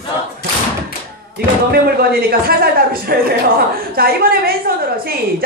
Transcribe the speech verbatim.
이거 너의 물건이니까 살살 다루셔야 돼요. 자, 이번에 왼손으로 시작.